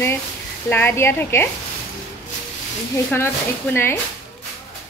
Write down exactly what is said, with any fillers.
লা দিয়া থাকে সেইখনত একো নাই